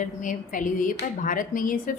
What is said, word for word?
में फैली हुई है, पर भारत में ये सिर्फ